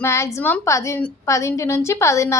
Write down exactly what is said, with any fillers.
maximum పది పదింటి నుంచి పదిన్నర